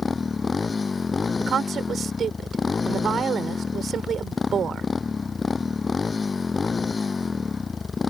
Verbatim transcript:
The concert was stupid, and the violinist was simply a bore.